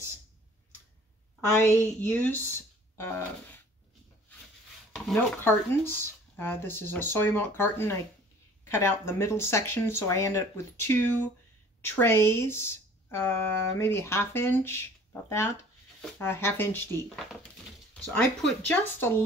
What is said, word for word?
I use uh, milk cartons. Uh, this is a soy milk carton. I cut out the middle section, so I end up with two trays, uh, maybe a half inch, about that, uh, half inch deep. So I put just a